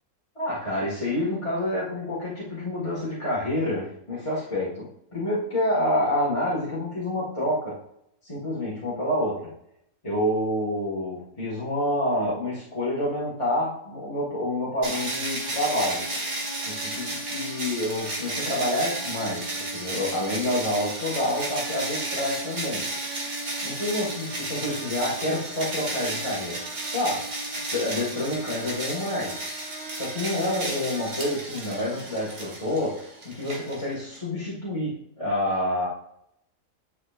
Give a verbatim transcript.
Ah, cara, isso aí no caso é como qualquer tipo de mudança de carreira nesse aspecto. Primeiro porque a, a análise é que eu não fiz uma troca, simplesmente uma pela outra. Eu fiz uma, uma escolha de aumentar o meu, o meu padrão de, de trabalho. No sentido que eu comecei a trabalhar mais. Ou seja, eu, além das aulas que eu dava, eu passei a mestrar também. Não foi uma discussão que eu estive, ah, quero só trocar de carreira. Claro, adestrando cães eu ganho mais. Só que não é uma coisa assim, na verdade, que eu estou, em que você consegue substituir a